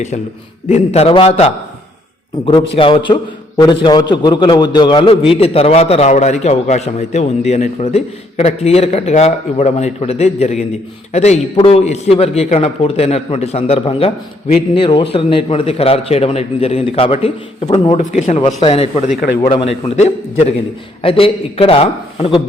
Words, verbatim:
దీని తర్వాత గ్రూప్స్ కావచ్చు, పోలీస్ కావచ్చు, గురుకుల ఉద్యోగాలు వీటి తర్వాత రావడానికి అవకాశం అయితే ఉంది అనేటువంటిది ఇక్కడ క్లియర్ కట్గా ఇవ్వడం అనేటువంటిది జరిగింది. అయితే ఇప్పుడు ఎస్సీ వర్గీకరణ పూర్తయినటువంటి సందర్భంగా వీటిని రోస్టర్ అనేటువంటిది ఖరారు చేయడం అనేటువంటిది జరిగింది. కాబట్టి ఇప్పుడు నోటిఫికేషన్ వస్తాయనేటువంటిది ఇక్కడ ఇవ్వడం అనేటువంటిది జరిగింది. అయితే ఇక్కడ మనకు